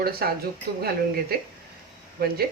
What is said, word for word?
थोडं साजूक तूप घालून घेते म्हणजे